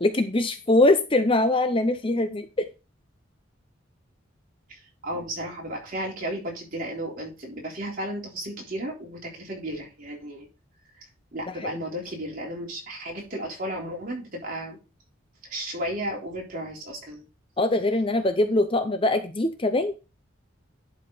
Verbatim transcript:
لكن مش في وسط المعمعة اللي انا فيها دي. اه بصراحة بيبقى كفاية عليكي قوي البادجت دي، لأنه انت بيبقى فيها فعلا تفاصيل كتيرة وتكلفة كبيرة يعني. ده لا بيبقى حقيقي. الموضوع كبير، لأنه مش حاجات الأطفال عموما بتبقى شوية اوفر برايس أصلا. اه، ده غير ان انا بجيب له طقم بقى جديد كمان.